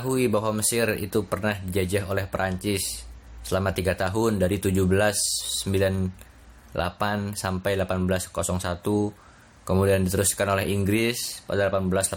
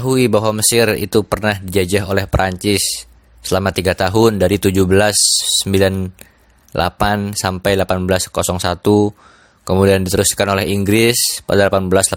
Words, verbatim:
Ketahui bahwa Mesir itu pernah dijajah oleh Perancis selama tiga tahun dari tujuh belas sembilan puluh delapan sampai delapan belas nol satu, kemudian diteruskan oleh Inggris pada delapan belas